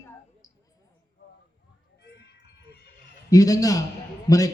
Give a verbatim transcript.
ఈ విధంగా మన